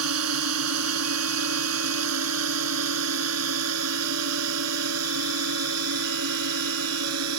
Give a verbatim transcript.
(no speech)